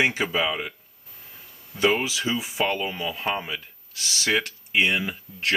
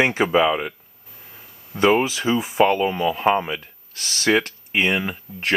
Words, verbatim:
Think about it. Those who follow Muhammad sit in judgment.